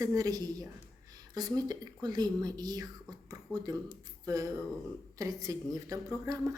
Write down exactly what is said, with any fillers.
енергія. Розумієте, коли ми їх от проходимо в тридцять днів, там програма,